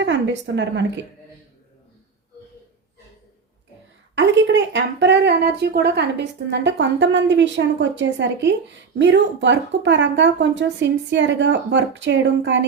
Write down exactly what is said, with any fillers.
కనిపిస్తున్నారు మనకి. అలాగే ఇక్కడ ఎంపరర్ ఎనర్జీ కూడా కనిపిస్తుంది. అంటే కొంతమంది విషయానికి వచ్చేసరికి మీరు వర్క్ పరంగా కొంచెం సిన్సియర్గా వర్క్ చేయడం కానీ